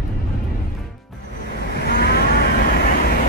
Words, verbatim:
(no speech)